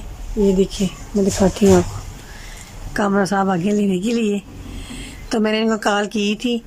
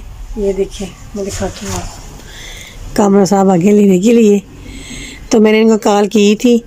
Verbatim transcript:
ये देखिए मैं दिखाती हूँ, कामरा साहब आगे लेने के लिए। तो मैंने इनको कॉल की थी